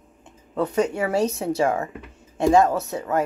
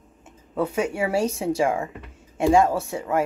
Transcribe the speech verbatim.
will fit your mason jar, and that will sit right